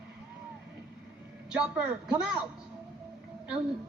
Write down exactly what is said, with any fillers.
Jumper, come out! Um...